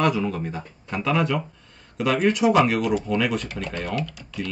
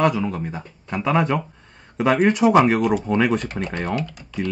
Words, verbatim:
주는 겁니다. 간단하죠? 그 다음 일 초 간격으로 보내고 싶으니까요.